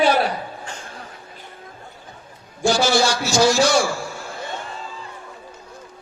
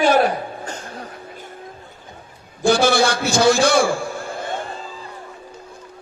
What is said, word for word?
जताना लाग्ती छ